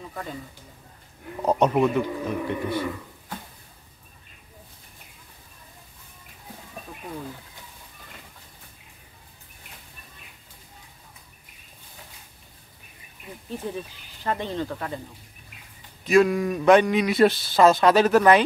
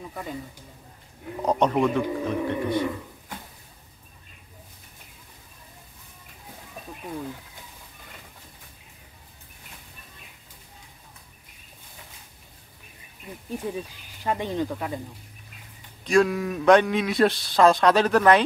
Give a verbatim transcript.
অল্প কত কেটেছি পিছে সাদা ইনো তো কাটে না কি ভাই নিচে সাদা দিতে নাই